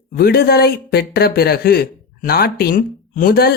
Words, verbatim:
விடுதலை பெற்ற பிறகு நாட்டின் முதல்